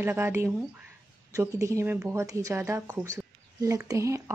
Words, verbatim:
लगा दी हूँ, जो कि दिखने में बहुत ही ज़्यादा खूबसूरत लगते हैं।